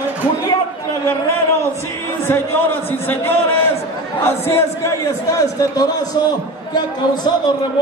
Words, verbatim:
Julián Guerrero, sí, señoras y señores. Así es que ahí está este torazo que ha causado revuelo.